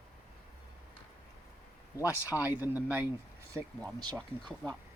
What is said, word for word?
less high than the main thick one, so I can cut that